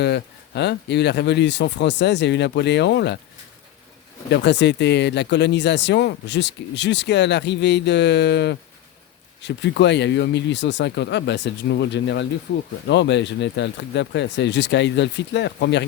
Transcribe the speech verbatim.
Euh, hein, il y a eu la Révolution française, il y a eu Napoléon, là. Puis après, c'était de la colonisation jusqu'à l'arrivée de... Je sais plus quoi, il y a eu en mille huit cent cinquante. Ah, bah, c'est de nouveau le général Dufour, quoi. Non, mais je n'étais à le truc d'après. C'est jusqu'à Adolf Hitler, première